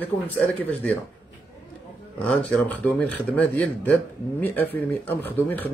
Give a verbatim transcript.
لكم المساله كيفاش دايره. ها انت راه مخدومين خدمه ديال الذهب مئة في المئة، مخدومين خدمه